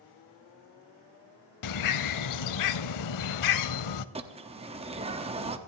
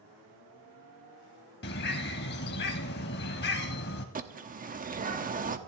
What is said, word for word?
(no speech)